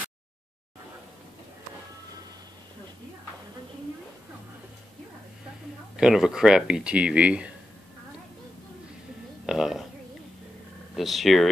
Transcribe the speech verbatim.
Kind of a crappy T V. Uh, this here